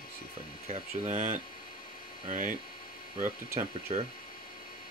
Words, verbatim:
Let's see if I can capture that. Alright, we're up to temperature.